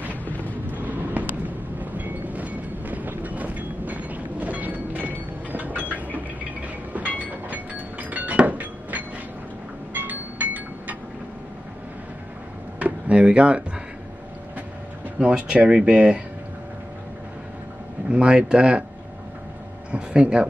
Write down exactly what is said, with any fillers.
There we go. Nice cherry beer. Made that, I think that